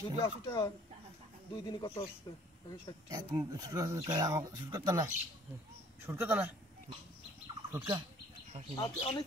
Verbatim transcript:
যদি আশি টাকা দুই দিনই কত আসছে শুট করতে না শুট করতে না শুটকা অনেক